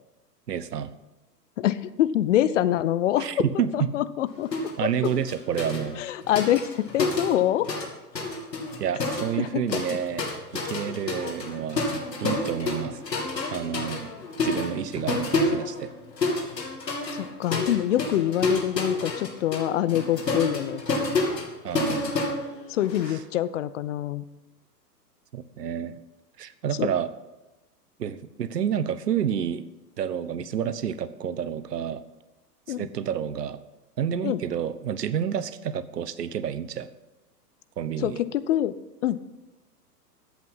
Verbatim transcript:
姉さん。姉さんなの？姉子でしょ、これはもう。あ、で、そう？いや、そういうふうにね、生きれるのはいいと思います。あの、自分の意思がある気がして。そっか、でもよく言われる、なんかちょっと姉子っぽいよね。あそういうふうに言っちゃうからかな。そうね。だから、別になんかフーディーだろうが、みすぼらしい格好だろうが、スウェットだろうが、何でもいいけど、まあ、自分が好きな格好をしていけばいいんちゃう、コンビニ。そう、結局、うん。